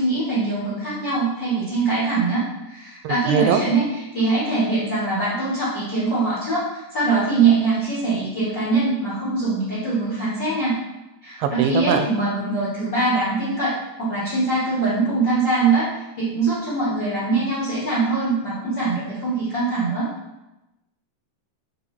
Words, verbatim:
nghĩ về nhiều hướng khác nhau thay vì tranh cãi thẳng nhé. Và Ừm, khi hay nói đó. chuyện ấy, thì hãy thể hiện rằng là bạn tôn trọng ý kiến của họ trước, sau đó thì nhẹ nhàng chia sẻ ý kiến cá nhân mà không dùng những cái từ ngữ phán xét nha. Hợp Đôi lý đó khi ấy, bạn. thì mời một người thứ ba đáng tin cậy hoặc là chuyên gia tư vấn cùng tham gia nữa thì cũng giúp cho mọi người lắng nghe nhau dễ dàng hơn mà cũng giảm được cái không khí căng thẳng nữa.